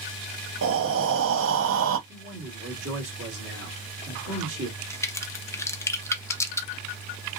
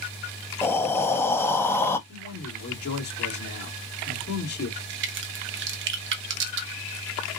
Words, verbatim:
Oh. I wondered where Joyce was now, and couldn't you?